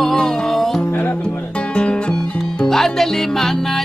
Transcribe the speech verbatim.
Adeli mana